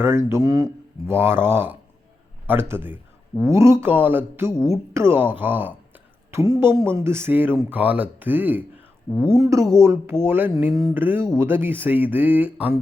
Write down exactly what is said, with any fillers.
நிகழ்ந்தும் வாரா. அடுத்தது உரு காலத்து ஊற்று ஆகா. துன்பம் வந்து சேரும் காலத்து ஊன்றுகோல் போல நின்று உதவி செய்து அந்த